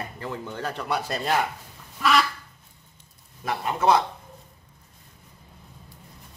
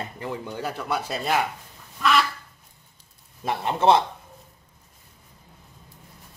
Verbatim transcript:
Nhưng mình mới ra cho các bạn xem nhá. Nặng lắm các bạn.